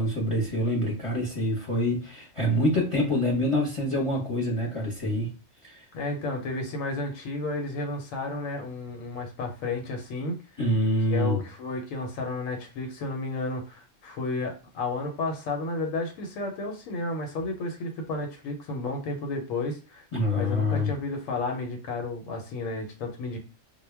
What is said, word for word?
sobre isso, eu lembrei, cara, isso aí foi é muito tempo, né? mil e novecentos e alguma coisa, né, cara, isso aí. É, então, teve esse mais antigo, aí eles relançaram, né, um, um mais pra frente, assim, hum. que é o que foi que lançaram na Netflix, se eu não me engano, foi ao ano passado, na verdade, que ele saiu até ao cinema, mas só depois que ele foi pra Netflix, um bom tempo depois, ah. mas eu nunca tinha ouvido falar, me indicaram, assim, né, de tanto me indicar,